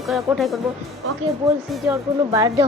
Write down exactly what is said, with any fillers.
কোথায় করবো, ওকে বলছি যে ওর কোনো বার্থডে